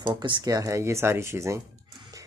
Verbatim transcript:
focus क्या है, ये सारी चीज़ें